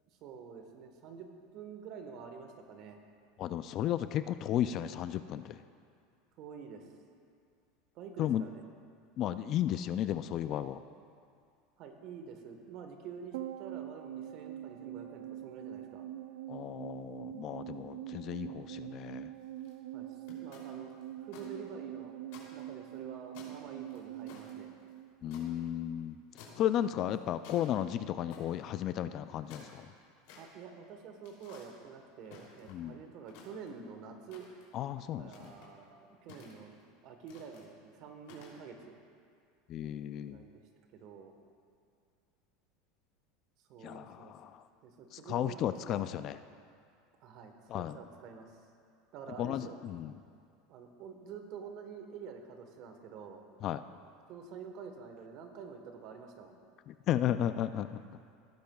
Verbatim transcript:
そうですね、さんじゅっぷんくらいのはありましたかね。あ、でもそれだと結構遠いですよね、さんじゅっぷんって。遠いです。バイクそれも、ですからね。まあいいんですよね、でもそういう場合は。はい、いいです。まあ時給にしたら、まあでもにせんえんとかにせんごひゃくえんとか、そのぐらいじゃないですか。ああ、まあでも全然いい方ですよね。はい、まあ、あの、フードデリバリーの中でそれは、まあまあいい方に入りますね。うーん。それなんですか、やっぱコロナの時期とかにこう始めたみたいな感じなんですか？あ、いや、私はその頃はやってなくて、えっと、始うん。めたのが去年の夏ああ、そうなんかですね。ら去年の秋ぐらいまでですね、さん、よんかげつえぐらいでえ、したけど、いやそうですね。で、ー、そ、そこ使う人は使いで、ますよね。あ、はい、使う人はは使います。だかい。やっぱ同じ、らあれですよ、うん。あの、おずっと同じエリアで稼働してたんですけど、はそのさん、よんかげつの間で何回も行ったとこありましたもん。い。